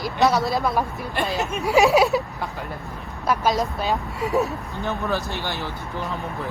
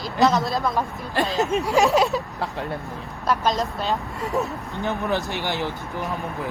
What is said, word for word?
이따가 노래방 가서 찍을게요. 딱 깔렸네. 딱 깔렸어요. 기념으로 저희가 이 뒤쪽을 한번 보여.